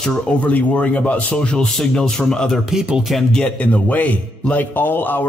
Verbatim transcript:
or overly worrying about social signals from other people can get in the way. Like all our